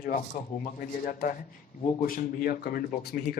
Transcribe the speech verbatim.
जो आपका होमवर्क में दिया जाता है वो क्वेश्चन भी आप कमेंट बॉक्स में ही